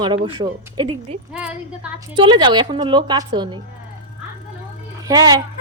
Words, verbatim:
আর অবশ্য এদিক দিয়ে চলে যাও, এখনো লোক আছে অনেক। হ্যাঁ